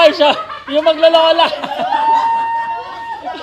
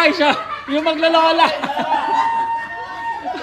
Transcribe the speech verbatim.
Guys, yung maglalola.